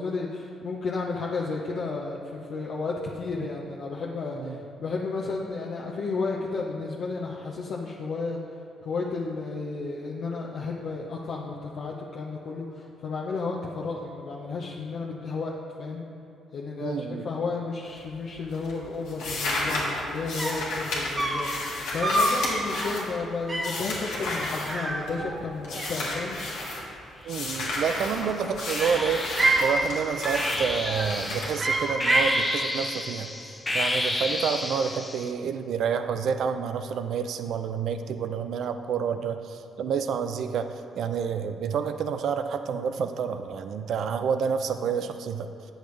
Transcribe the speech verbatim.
ممكن اعمل حاجه زي كده في, في اوقات كتير. يعني انا بحب بحب مثلا يعني في هوايه كده بالنسبه لي انا حاسسها مش هوايه هوايه ان انا احب اطلع مرتفعات والكلام ده كله، فبعملها وقت فراغي ما بعملهاش ان انا بديها وقت، فاهم؟ يعني انا شايفها هوايه مش مش اللي هو الاوفر فاهم؟ ما بدهاش اكتر من حجمها، ما بدهاش اكتر من وقتها، فاهم؟ لا كمان برضه حتى اللي هو الايه، هو الواحد دايما ساعات بيحس كده ان هو بيكتشف نفسه فيها، يعني بيخليه تعرف ان هو بيحب ايه ايه اللي بيريحه، ازاي يتعامل مع نفسه لما يرسم ولا لما يكتب ولا لما يلعب كوره ولا لما يسمع مزيكا. يعني بيتواجه كده مشاعرك حتى من غير فلتره، يعني انت هو ده نفسك وهي ده شخصيتك.